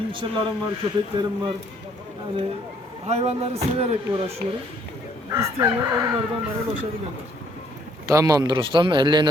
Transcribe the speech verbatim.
Hemşirlerim var, köpeklerim var. Yani hayvanları severek uğraşıyorum. İsteyenler onlardan bana ulaşabilirler. Tamamdır ustam. Ellerine